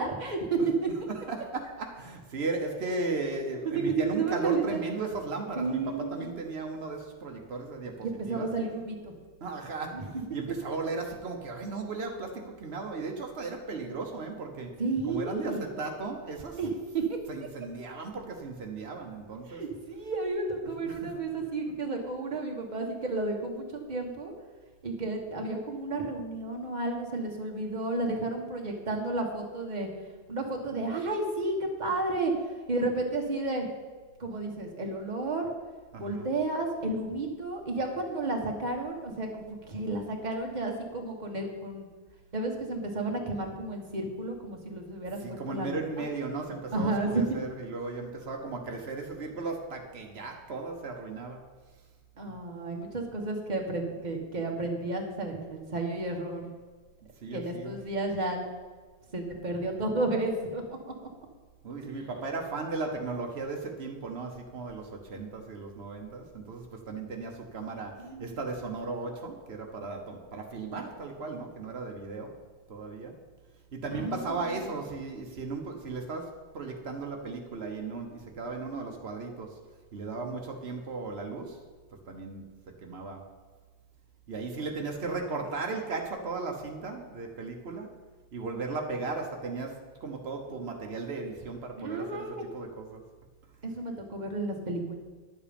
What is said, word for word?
Sí, es que emitían un calor tremendo esas lámparas. Mi papá también tenía uno de esos proyectores de diapositivas. Y empezaba a salir un pito. Ajá, y empezaba a oler así como que, ay no, huele a plástico quemado. Y de hecho hasta era peligroso, ¿eh? Porque sí, como eran de acetato, esas sí se incendiaban porque se incendiaban, entonces... Sí, a mí me tocó ver una vez así, que sacó una a mi papá, así que la dejó mucho tiempo. Y que había como una reunión o algo, se les olvidó, la dejaron proyectando la foto de, una foto de, ay sí, qué padre, y de repente así de, como dices, el olor, volteas, el humito, y ya cuando la sacaron, o sea, como que la sacaron ya así como con el, con, ya ves que se empezaban a quemar como en círculo, como si los hubieras... Sí, como en medio en medio, ¿no? Se empezaba Ajá, a oscurecer, sí. Y luego ya empezaba como a crecer ese círculo hasta que ya todo se arruinaba. Oh, hay muchas cosas que, aprend que, que aprendí al ensayo y error, sí, que en sí. estos días ya se te perdió todo eso. Uy, sí, mi papá era fan de la tecnología de ese tiempo, ¿no? Así como de los ochentas y de los noventas, entonces pues también tenía su cámara, esta de Sonoro ocho, que era para, para filmar tal cual, ¿no? Que no era de video todavía. Y también pasaba eso, si, si, en un, si le estabas proyectando la película y, en un, y se quedaba en uno de los cuadritos y le daba mucho tiempo la luz, pues también se quemaba. Y ahí sí le tenías que recortar el cacho a toda la cinta de película y volverla a pegar, hasta tenías como todo tu material de edición para poder hacer ese tipo de cosas. Eso me tocó verlo en las películas.